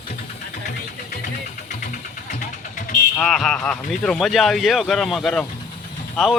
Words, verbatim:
હા હા હા મિત્રો, મજા આવી જાય ગરમમાં ગરમ. આવો